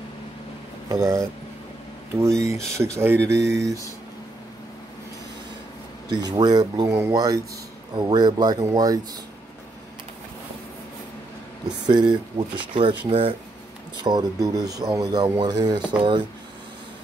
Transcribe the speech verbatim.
I got three six eight of these. These red, blue, and whites, or red, black, and whites. The fitted with the stretch neck. It's hard to do this. I only got one hand, sorry.